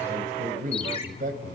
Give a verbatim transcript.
I totally agree. In fact,